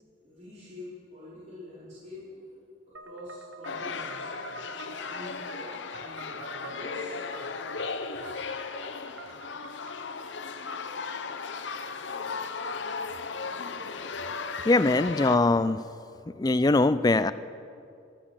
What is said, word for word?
reshaped political landscape across continents. History and politics. Yeah, man. Um, y- you know, ba-